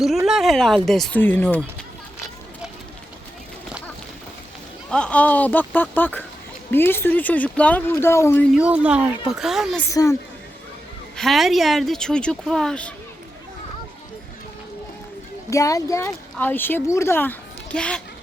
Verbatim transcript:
Dururlar herhalde suyunu. Aa bak bak bak. Bir sürü çocuklar burada oynuyorlar. Bakar mısın? Her yerde çocuk var. Gel gel. Ayşe burada. Gel.